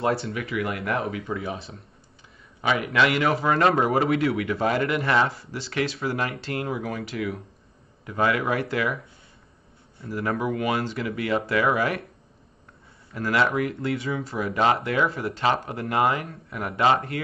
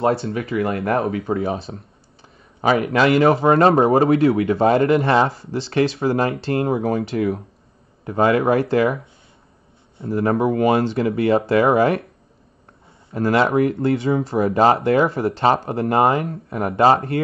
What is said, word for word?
lights in victory lane. That would be pretty awesome. All right, now you know for a number, what do we do? We divide it in half. In this case for the nineteen, we're going to divide it right there. And the number one is going to be up there, right? And then that re leaves room for a dot there for the top of the nine and a dot here.